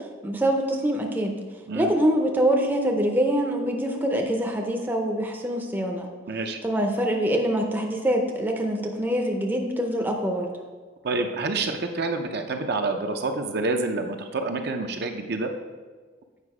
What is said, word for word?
بسبب التصميم أكيد، لكن إمم، هم بيطوّروا فيها تدريجيًا وبيضيفوا كده أجهزة حديثة وبيحسنوا الصيانة. ماشي. طبعًا الفرق بيقل مع التحديثات، لكن التقنية في الجديد بتفضل أقوى برضه. طيب هل الشركات فعلًا بتعتمد على دراسات الزلازل لمّا تختار أماكن المشاريع الجديدة؟